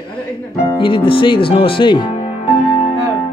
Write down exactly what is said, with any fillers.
You did the C, there's no C.